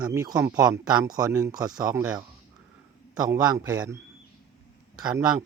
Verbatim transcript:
มีความพร้อมตามข้อหนึ่งข้อสองแล้วต้องวางแผนการวางแผ